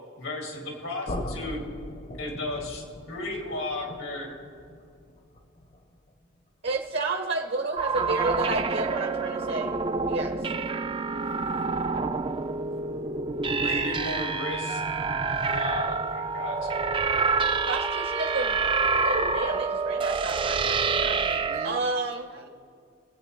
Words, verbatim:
versus the prostitute is the streetwalker. It sounds like Voodoo has a very good idea of what I'm trying to say. Yes. Bringing more risk. Gotcha. Prostitution is the. Oh, damn, they just ran that stop sign. Um,